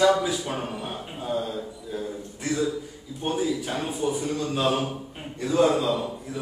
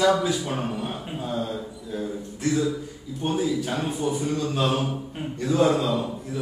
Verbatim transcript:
Establish பண்ணணும். இப்போ வந்து சேனல் ஃபோர் ஃபிலிம் இருந்தாலும் எதுவாக இருந்தாலும் இது